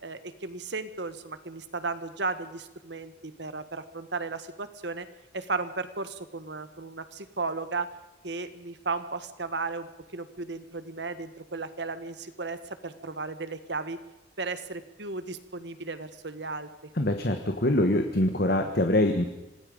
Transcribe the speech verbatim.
ehm, e che mi sento insomma che mi sta dando già degli strumenti per per affrontare la situazione, è fare un percorso con una con una psicologa che mi fa un po' scavare un pochino più dentro di me, dentro quella che è la mia insicurezza, per trovare delle chiavi per essere più disponibile verso gli altri. Eh beh certo, quello io ti incora ti avrei